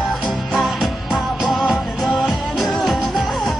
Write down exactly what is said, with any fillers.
(no speech)